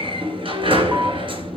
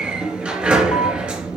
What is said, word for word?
(no speech)